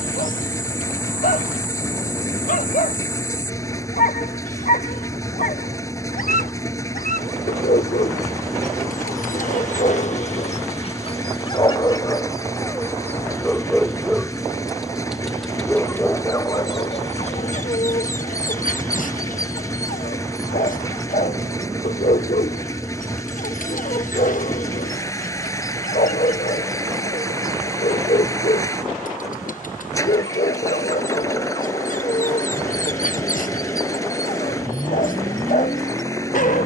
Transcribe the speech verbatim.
(no speech)